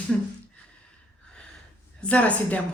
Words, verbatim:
Зараз йдемо.